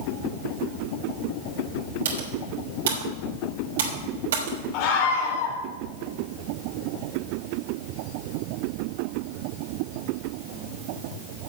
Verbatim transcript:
(no speech)